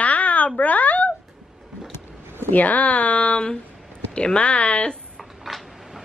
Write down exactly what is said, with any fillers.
Wow, bro. Yum. ¿Qué más?